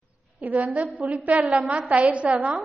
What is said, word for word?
இது வந்து புளிப்பே இல்லாமல் தயிர் சாதம்